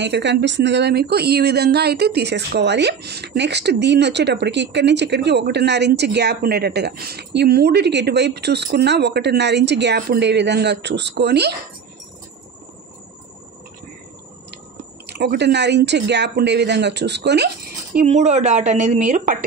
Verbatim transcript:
ఇక్కడ కనిపిస్తుంది కదా మీకు, ఈ విధంగా అయితే తీసేసుకోవాలి. నెక్స్ట్ దీన్ని వచ్చేటప్పటికి ఇక్కడి నుంచి ఇక్కడికి ఒకటిన్నర ఇంచు గ్యాప్ ఉండేటట్టుగా, ఈ మూడిటికి ఎటువైపు చూసుకున్నా ఒకటిన్నర ఇంచు గ్యాప్ ఉండే విధంగా చూసుకొని ఒకటిన్నర ఇంచు గ్యాప్ ఉండే విధంగా చూసుకొని ఈ మూడో డాట్ అనేది మీరు పట్టే